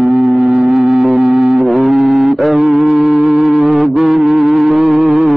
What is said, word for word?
منهم أن